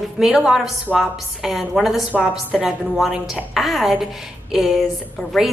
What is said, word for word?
I've made a lot of swaps, and one of the swaps that I've been wanting to add is a razor.